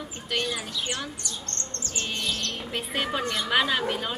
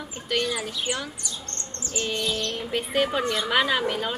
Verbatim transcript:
Que estoy en la Legión. Eh, empecé por mi hermana menor